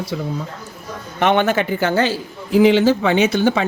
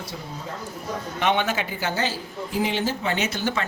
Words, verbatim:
சொல்லுங்கம்மா. அவங்க தான் கட்டியிருக்காங்க. இன்னிலேருந்து நேற்றுலேருந்து